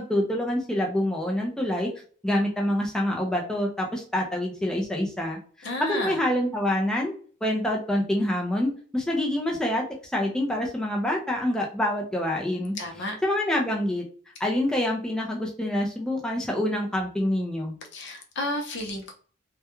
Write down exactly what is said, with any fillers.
Tutulungan sila bumuo ng tulay gamit ang mga sanga o bato tapos tatawid sila isa-isa. Kapag may Ah, halong tawanan, kwento at konting hamon, mas nagiging masaya at exciting para sa mga bata ang ga- bawat gawain. tama. Sa mga nabanggit, alin kaya ang pinakagusto nila subukan sa unang camping ninyo? Ah, feeling ko